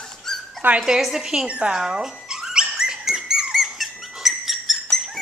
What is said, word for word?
All right, there's the pink bow.